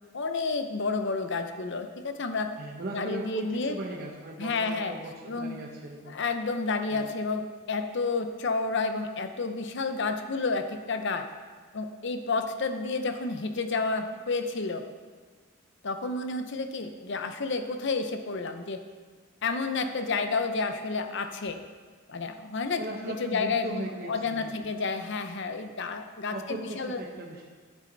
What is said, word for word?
অনেক বড়, বড় গাছগুলো। ঠিক আছে? আমরা মানে গাড়ি আসলে দিয়ে গিয়ে ঐতিহ্যবাহী গাছ মানে হ্যাঁ, ঢাকার হ্যাঁ এবং ঐতিহ্যবাহী গাছ এরকম। একদম দাঁড়িয়ে আছে এবং এত চওড়া এবং এত বিশাল গাছগুলো একেকটা গাছ এবং এই পথটা দিয়ে যখন হেঁটে যাওয়া হয়েছিল, তখন মনে হচ্ছিল কি যে আসলে কোথায় এসে পড়লাম? যে এমন একটা জায়গাও যে আসলে আছে। মানে হয় না মানে কিছু, আসলে কিছু আপনি মুগ্ধ জায়গায় হয়ে গিয়েছিলেন অজানা থেকে আরকি। যায় হ্যাঁ, হ্যাঁ ওই গা গাছের প্রকৃতির বিশাল সাথে একটা বিষয়।